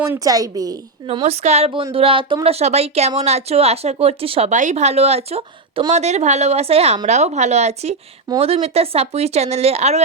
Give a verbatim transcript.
মন চাইবে। নমস্কার বন্ধুরা, তোমরা সবাই কেমন আছো? আশা করছি সবাই ভালো আছো। তোমাদের ভালোবাসায় আমরাও ভালো আছি। মধুমিতা সাপুই চ্যানেলে আরও